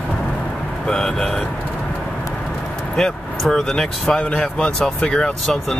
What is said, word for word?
But, uh, yeah, for the next five and a half months, I'll figure out something